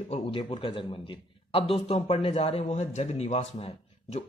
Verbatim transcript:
और उदयपुर का जग मंदिर। अब दोस्तों हम पढ़ने जा रहे हैं वो है जग निवास महल, जो